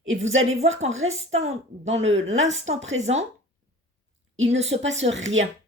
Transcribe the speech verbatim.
Et vous allez voir qu'en restant dans le, l'instant présent, il ne se passe rien.